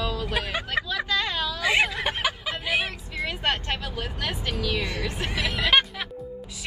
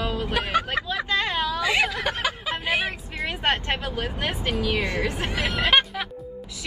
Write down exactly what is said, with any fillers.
so lit. Like, what the hell? I've never experienced that type of litness in years.